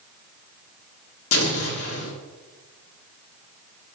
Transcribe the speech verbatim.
(no speech)